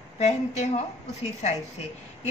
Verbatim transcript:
पहनते हो उसी साइज से।